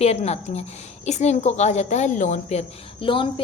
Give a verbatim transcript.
Pair बनाती हैं, इसलिए इनको कहा जाता है लोन पेयर। Lone pair